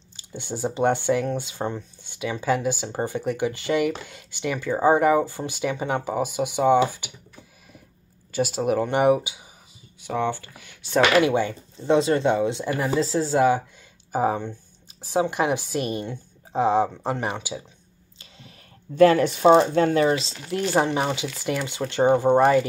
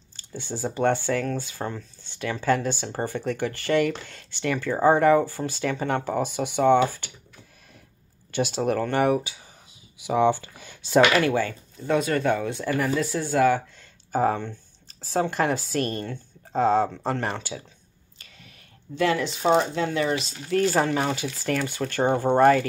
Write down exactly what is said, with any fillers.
This is a Blessings from Stampendous in perfectly good shape. Stamp Your Art Out from Stampin' Up! Also soft. Just a little note. Soft. So anyway, those are those. And then this is a, um, some kind of scene um, unmounted. Then as far then there's these unmounted stamps, which are a variety